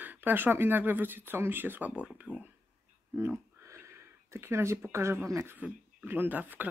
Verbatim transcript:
Poszłam i nagle, wiecie co, mi się słabo robiło. No. W takim razie pokażę wam, jak wygląda w kratce.